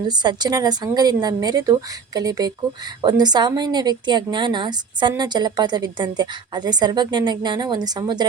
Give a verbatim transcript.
ಒಂದು ಸಜ್ಜನರ ಸಂಘದಿಂದ ಮೆರೆದು ಕಲಿಬೇಕು. ಒಂದು ಸಾಮಾನ್ಯ ವ್ಯಕ್ತಿಯ ಜ್ಞಾನ ಸಣ್ಣ ಜಲಪಾತವಿದ್ದಂತೆ, ಆದರೆ ಸರ್ವಜ್ಞನ ಜ್ಞಾನ ಒಂದು ಸಮುದ್ರ